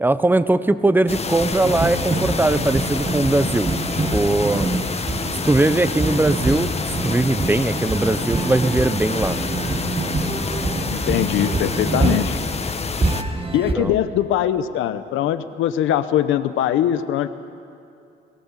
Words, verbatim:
ela comentou que o poder de compra lá é confortável, parecido com o Brasil. Tipo, se tu vive aqui no Brasil, se tu vive bem aqui no Brasil, tu vai viver bem lá. Entendi, perfeitamente. E aqui então... dentro do país, cara? Pra onde que você já foi dentro do país? Pra onde...